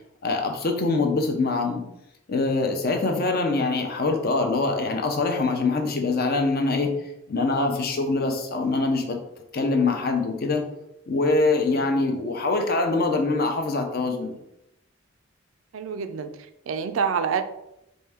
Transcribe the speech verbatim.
آآ أبسطهم واتبسط معاهم. آآ ساعتها فعلًا يعني حاولت آه، اللي هو يعني أصارحهم عشان ما حدّش يبقى زعلان إن أنا إيه، إن أنا في الشغل بس أو إن أنا مش باتكلّم مع حد وكده، ويعني وحاولت على قد ما أقدر إن أنا أحافظ على التوازن ده. حلو جدًا، يعني أنت على الأقل